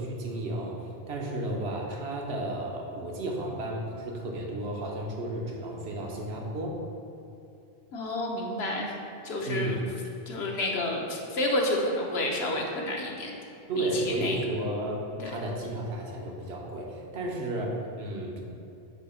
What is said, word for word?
去经营，但是的话，它的国际航班不是特别多，好像说是只能飞到新加坡。哦，明白，就是嗯，就是那个飞过去可能会稍微困难一点，比对，所以起那个，说它的对。机票价钱就比较贵，但是嗯。